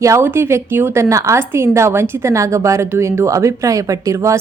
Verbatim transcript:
ಯಾವುದೇ ವ್ಯಕ್ತಿಯು ತನ್ನ ಆಸ್ತಿಯಿಂದ ವಂಚಿತನಾಗಬಾರದು ಎಂದು ಅಭಿಪ್ರಾಯಪಟ್ಟಿರುವ